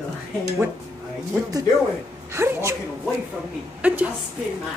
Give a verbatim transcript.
What? What are you what the, doing? How did Walking you? Away from me. I spin my